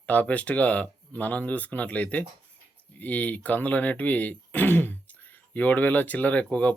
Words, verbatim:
టాపెస్ట్‌గా మనం చూసుకున్నట్లయితే ఈ కందులనేటివి ఏడు వేల చిల్లర ఎక్కువగా